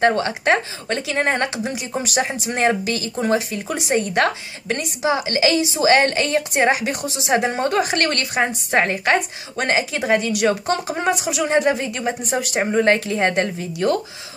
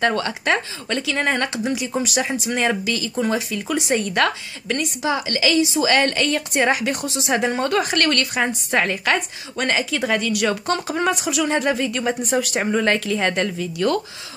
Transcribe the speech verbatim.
اكثر واكثر، ولكن انا هنا قدمت لكم الشرح، نتمنى يا ربي يكون وافي لكل سيده. بالنسبه لاي سؤال اي اقتراح بخصوص هذا الموضوع خليوه لي في خانه التعليقات وانا اكيد غادي نجاوبكم. قبل ما تخرجوا من هذا الفيديو ما تنساوش تعملوا لايك لهذا الفيديو